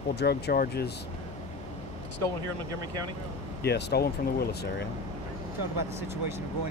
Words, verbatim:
Drug charges. Stolen here in Montgomery County? Yeah, stolen from the Willis area. Talk about the situation of going